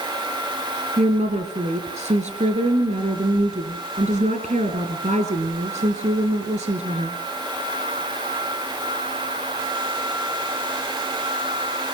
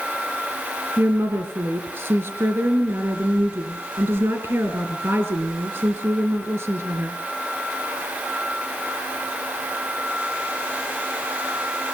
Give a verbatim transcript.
Your mother, Philippe, sees further in the matter than you do, and does not care about advising you, since you will not listen to her.